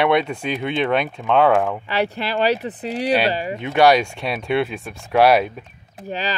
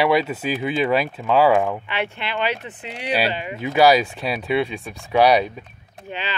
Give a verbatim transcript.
Can't wait to see who you rank tomorrow. I can't wait to see you. And there. You guys can too if you subscribe. Yeah.